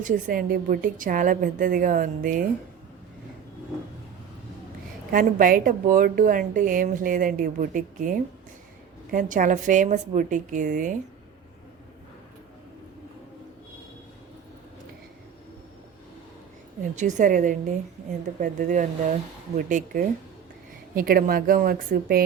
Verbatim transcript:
చూసేయండి, బుటిక్ చాలా పెద్దదిగా ఉంది, కానీ బయట బోర్డు అంటూ ఏమి లేదండి ఈ బుటిక్కి. కానీ చాలా ఫేమస్ బుటిక్ ఇది. చూసారు కదండి ఎంత పెద్దదిగా ఉందో బుటిక్. ఇక్కడ మగ్గం వర్క్స్, పెయింట్